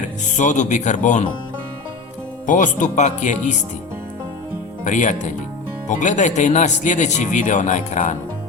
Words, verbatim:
sodu bikarbonu. Postupak je isti. Prijatelji, pogledajte i naš sljedeći video na ekranu.